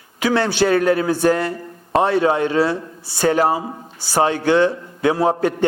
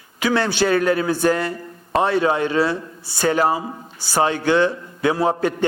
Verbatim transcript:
Tüm hemşehrilerimize ayrı ayrı selam, saygı ve muhabbetlerimi